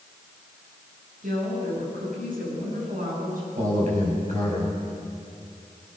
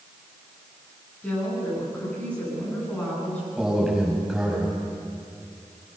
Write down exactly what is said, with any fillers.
Still, there were cookies and wonderful apples all of him garden.